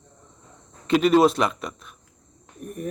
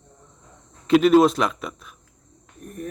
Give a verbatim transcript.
किती दिवस लागतात?